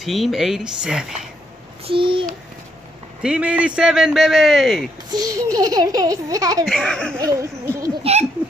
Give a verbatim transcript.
Team eighty-seven. Team. Team eighty-seven, baby. Team eighty-seven, baby.